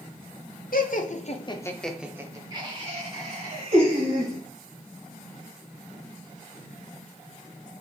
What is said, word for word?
(no speech)